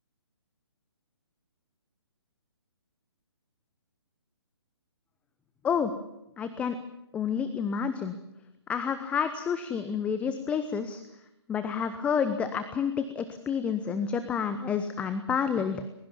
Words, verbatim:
Oh, I can only imagine. I have had sushi in various places, but I have heard the authentic experience in Japan is unparalleled.